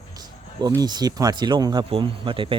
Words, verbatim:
บ่มีคลิปหอดสิลงครับผมบ่ได้ไป